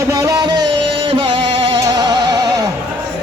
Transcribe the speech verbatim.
বলা